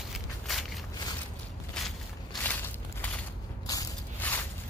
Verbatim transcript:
(no speech)